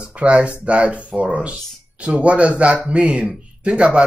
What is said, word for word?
Christ died for us. So what does that mean? Think about